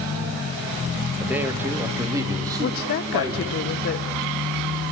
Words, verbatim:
a day or two after leaving. What's that got to do with it?